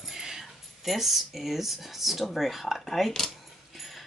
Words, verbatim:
This is still very hot. I